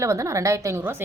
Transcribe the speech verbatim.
வந்து நான் ரெண்டாயிரத்தி ஐநூறுரூவா